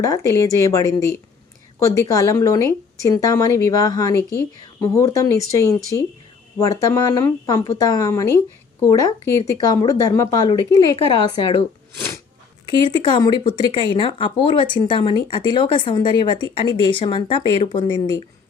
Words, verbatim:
కూడా తెలియజేయబడింది. కొద్ది కాలంలోనే చింతామణి వివాహానికి ముహూర్తం నిశ్చయించి వర్తమానం పంపుతామని కూడా కీర్తికాముడు ధర్మపాలుడికి లేఖ రాశాడు. కీర్తికాముడి పుత్రిక అయిన అపూర్వ చింతామణి అతిలోక సౌందర్యవతి అని దేశమంతా పేరు పొందింది.